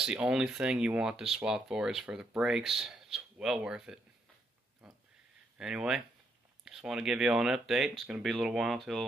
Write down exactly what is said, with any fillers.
the only thing you want this swap for is for the brakes. It's well worth it. Well, anyway, just want to give you all an update. It's going to be a little while till